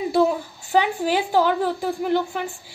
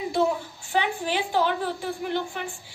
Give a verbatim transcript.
तो friends waste और भी होते हैं उसमें लोग फ्रेंड्स